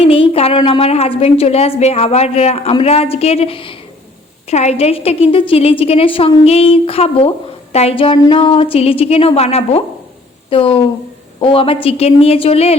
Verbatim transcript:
নেই কারণ আমার হাজব্যান্ড চলে আসবে। আবার আমরা আজকের ফ্রাইড রাইসটা কিন্তু চিলি চিকেনের সঙ্গেই খাবো, তাই জন্য চিলি চিকেনও বানাবো। তো ও আবার চিকেন নিয়ে চলে